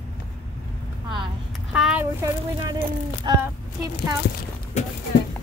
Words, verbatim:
Hi. Hi, we're totally not in uh, Tim's house. Okay.